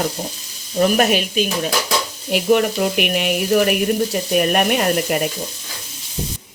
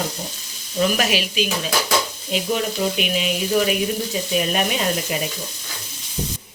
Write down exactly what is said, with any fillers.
இருக்கும், ரொம்ப ஹெல்த்தியும் கூட. எக்கோட ப்ரோட்டீனு இதோட இரும்பு சத்து எல்லாமே அதில் கிடைக்கும்.